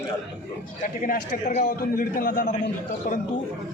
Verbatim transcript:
त्या ठिकाणी अष्ट्याहत्तर गावातून लीड त्यांना जाणार म्हणत होतं, परंतु